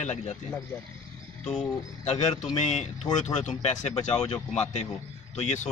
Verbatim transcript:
लग जाते हैं लग जाते हैं तो अगर तुम्हें थोड़े थोड़े तुम पैसे बचाओ जो कमाते हो तो ये